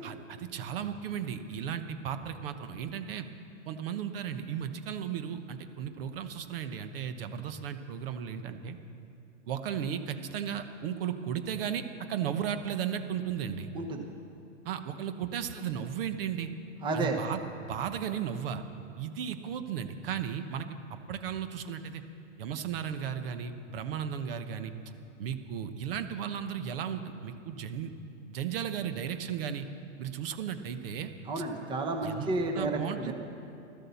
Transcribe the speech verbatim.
అద్ అది చాలా ముఖ్యమండి. ఇలాంటి పాత్రకి మాత్రం. ఏంటంటే కొంతమందుంటారండి. ఈ మధ్య కాలంలో మీరు అంటే కొన్ని ప్రోగ్రామ్స్ వస్తున్నాయండి. అంటే 'జబర్దస్త్' లాంటి ప్రోగ్రామ్‌లో ఏంటంటే ఒకళ్ళని ఖచ్చితంగా ఇంకోళ్ళు కొడితే గాని అక్కడ నవ్వు రాట్లేదన్నట్టు ఉంటుందండి. ఉంటది. ఆ! ఒకళ్ళని కొట్టేస్తే అది నవ్వేంటండి? అది అదే. బా బాధ గాని నవ్వా? ఇది ఎక్కువవుతుందండి. కానీ మనకి అప్పటి కాలంలో చూసుకున్నట్టయితే 'ఎం.ఎస్. నారాయణ' గారు గాని, 'బ్రహ్మానందం' గారు గాని మీకు ఇలాంటి వాళ్ళందరూ ఎలా ఉంటుంది మీకు జం 'జంధ్యాల' గారి డైరెక్షన్ గాని మీరు చూసుకున్నట్టయితే అవునండి. చాలా మంచి ఎంత డైరెక్టర్ బావుంటుంది.